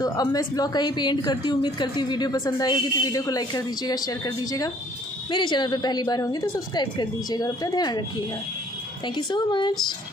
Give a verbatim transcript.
तो अब मैं इस ब्लॉग का ही पेंट करती हूँ। उम्मीद करती हूँ वीडियो पसंद आई होगी, तो वीडियो को लाइक कर दीजिएगा, शेयर कर दीजिएगा। मेरे चैनल पर पहली बार होंगे तो सब्सक्राइब कर दीजिएगा और अपना ध्यान रखिएगा। Thank you so much.